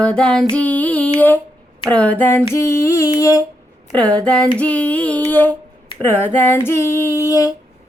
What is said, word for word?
પ્રધાનજીએ પ્રધાનજીએ પ્રધાનજીએ પ્રધાનજીએ